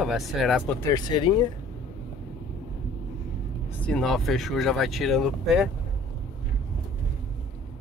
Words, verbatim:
Vai acelerar para terceirinha. Sinal fechou, já vai tirando o pé.